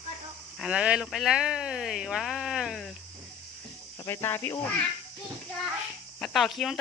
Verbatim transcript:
อ่ะเลยลงไปเลยว้าวต่อไปตาพี่อุ้มมาต่อคิว